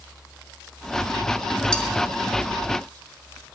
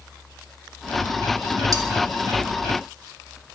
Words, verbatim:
(no speech)